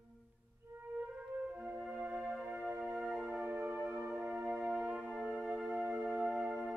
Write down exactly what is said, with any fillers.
(no speech)